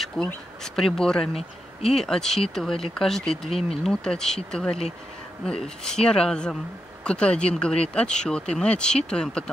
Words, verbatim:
с приборами и отсчитывали, каждые две минуты отсчитывали, все разом. Кто-то один говорит отсчет, и мы отсчитываем, потому